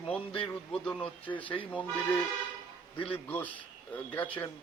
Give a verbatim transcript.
মন্দির উদ্বোধন হচ্ছে, সেই মন্দিরে দিলীপ ঘোষ গেছেন।